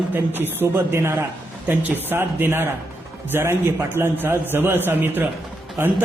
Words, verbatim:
त्यांची सोबत देणारा, त्यांची साथ देणारा, जरांगे पाटलांचा जवळचा मित्र, अंत